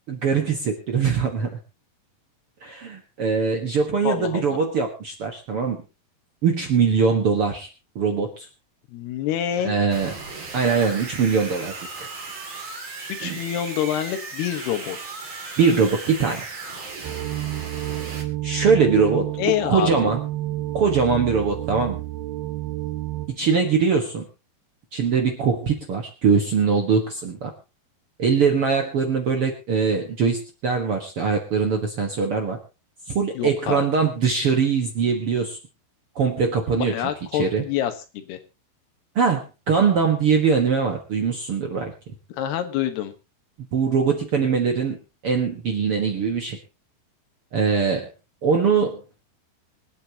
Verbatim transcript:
Garip hissettirdi bana. Ee, Allah Japonya'da bir Allah. robot yapmışlar, tamam mı? üç milyon dolar robot. Ne? Ee, aynen aynen üç milyon dolarlık. üç milyon dolarlık bir robot. Bir robot, bir tane. Şöyle bir robot. E O abi. kocaman, kocaman bir robot, tamam mı? İçine giriyorsun. İçinde bir kokpit var. Göğsünün olduğu kısımda. Ellerini, ayaklarını böyle e, joystickler var. İşte ayaklarında da sensörler var. Full Yok artık. ekrandan dışarıyı izleyebiliyorsun. Komple kapanıyor Bayağı çünkü Kod içeri. Geass gibi. Ha, Gundam diye bir anime var. Duymuşsundur belki. Aha, duydum. Bu robotik animelerin en bilineni gibi bir şey. Ee, onu